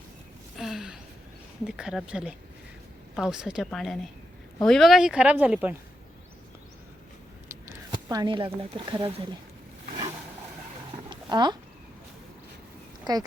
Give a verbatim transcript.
ते खराब झाले पावसाच्या पाण्याने. होई बघा, ही खराब झाली, पण पाणी लागलं तर खराब झाले. आ काय